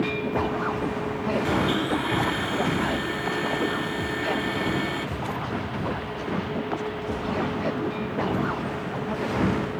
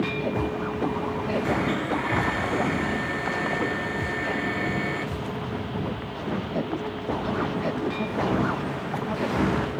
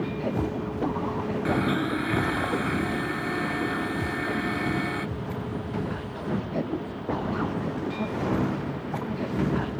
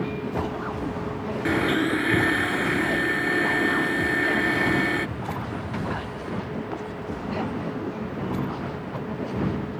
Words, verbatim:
(no speech)